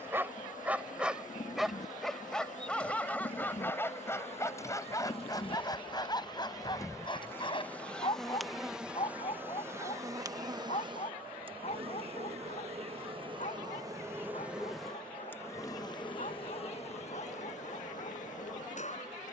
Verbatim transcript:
(no speech)